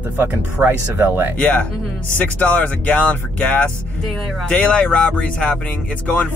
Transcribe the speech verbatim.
the fucking price of L A. Yeah, mm-hmm. six dollars a gallon for gas. Daylight robbery. Daylight robbery is happening. It's going